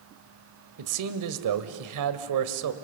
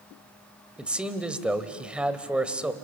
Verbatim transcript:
It seemed as though he had for a soul